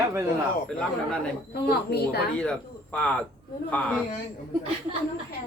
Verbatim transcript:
เป็นลำแบบนั้นเลยต้องงอกมีพอดีแบบป้าผ่า